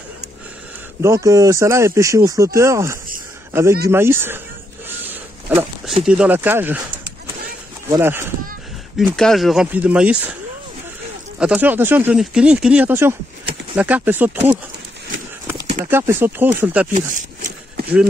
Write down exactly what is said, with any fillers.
Donc euh, celle-là est pêchée au flotteur avec du maïs. Alors, c'était dans la cage. Voilà, une cage remplie de maïs. Attention, attention, Johnny. Kenny, Kenny, attention. La carpe, elle saute trop. La carpe, elle saute trop sur le tapis. Je vais